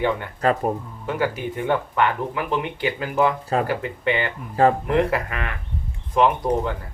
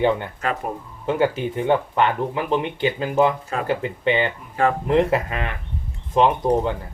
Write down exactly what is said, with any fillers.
เดียวนะครับผมเพิ่นก็ตีถึงแล้วปลาดุกมันบ่มีเกล็ดมันบ่มันก็เป็นแปดมือก็ห้าสองตัวบัดน่ะ